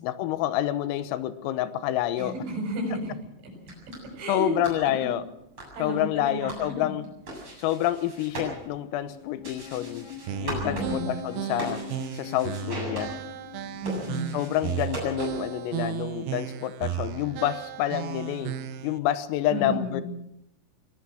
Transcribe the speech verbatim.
Naku, mukhang alam mo na yung sagot ko, napakalayo. Sobrang layo. Sobrang Alam ko na layo, yan. sobrang sobrang efficient nung transportation, yung transportasyon sa sa South Korea. Sobrang ganda nung ano nila, nung transportasyon. Yung bus pa lang nila, eh, yung bus nila number Mm.